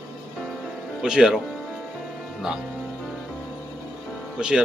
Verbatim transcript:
Così ero? No. Così ero?